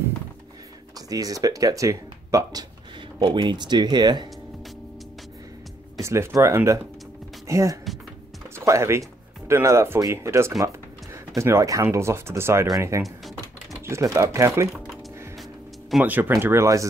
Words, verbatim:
which is the easiest bit to get to. But what we need to do here is lift right under here. It's quite heavy. Don't let that fool you. It does come up. There's no like handles off to the side or anything. Just lift that up carefully. And once your printer realizes